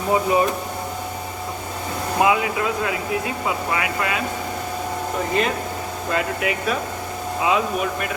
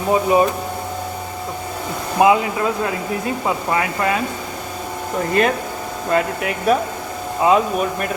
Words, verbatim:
more load. So small intervals we are increasing for zero point five amps. So here we have to take the all voltmeter